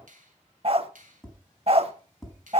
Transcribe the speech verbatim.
(no speech)